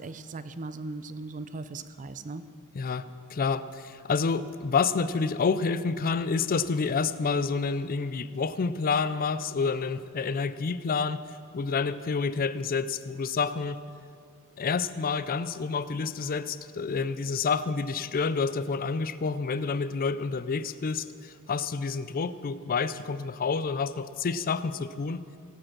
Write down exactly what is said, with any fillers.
echt, sag ich mal, so ein, so, so ein Teufelskreis, ne? Ja, klar. Also was natürlich auch helfen kann, ist, dass du dir erstmal so einen irgendwie Wochenplan machst oder einen äh, Energieplan, wo du deine Prioritäten setzt, wo du Sachen erstmal ganz oben auf die Liste setzt, ähm, diese Sachen, die dich stören. Du hast ja vorhin angesprochen, wenn du dann mit den Leuten unterwegs bist, hast du diesen Druck, du weißt, du kommst nach Hause und hast noch zig Sachen zu tun.